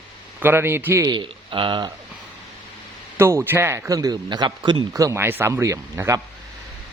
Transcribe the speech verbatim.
กรณีที่ตู้แช่เครื่องดื่มนะครับขึ้นเครื่องหมายสามเหลี่ยมนะครับ